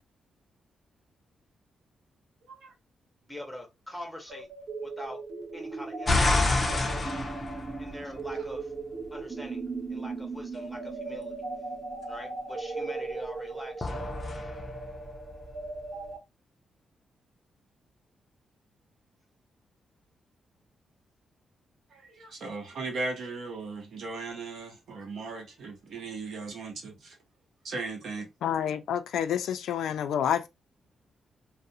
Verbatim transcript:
be able to conversate without any kind of in their lack of understanding and lack of wisdom, lack of humility, right? Which humanity already lacks. So, Honey Badger or Joanna or Mark, if any of you guys want to say anything. Hi. Okay, this is Joanna. Well, I've